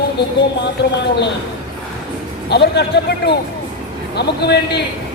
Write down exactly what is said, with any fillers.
ദുഃഖവും മാത്രമാണുള്ളത്. അവർ കഷ്ടപ്പെട്ടു, നമുക്ക് വേണ്ടി